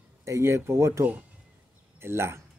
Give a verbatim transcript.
ẹ̀yin ẹ fọwọ́ tọ̀ ẹ̀ là.